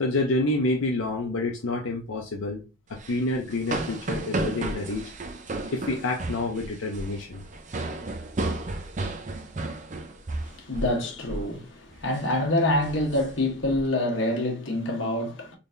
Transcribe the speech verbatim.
So the journey may be long, but it's not impossible. A cleaner, greener future is within the reach if we act now with determination. That's true. And another angle that people uh, rarely think about